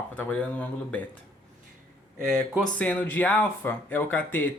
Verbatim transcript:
Eu estava olhando no ângulo beta. É, cosseno de alfa é o cateto